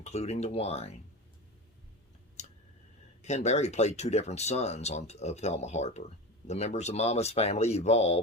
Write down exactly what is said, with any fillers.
including the wine. Ken Berry played two different sons on, of Thelma Harper. The members of Mama's family evolved